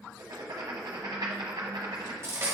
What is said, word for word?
(no speech)